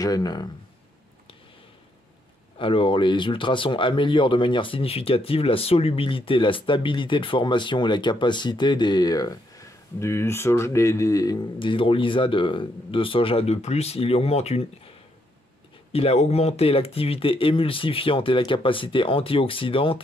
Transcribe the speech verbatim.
gène. Alors, les ultrasons améliorent de manière significative la solubilité, la stabilité de formation et la capacité des, euh, du soja, des, des, des hydrolysats de, de soja de plus. Il augmente une... Il a augmenté l'activité émulsifiante et la capacité antioxydante